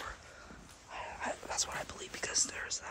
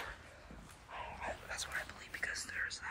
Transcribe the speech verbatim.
Hey, that's what I believe because there's